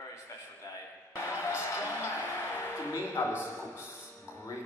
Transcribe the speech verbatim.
Very special day. For me, Alistair Cook's great